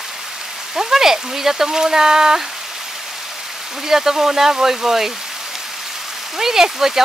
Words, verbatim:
頑張れ。無理だと思うな。無理だと思うな、ボイボイ。無理です、ボイちゃん。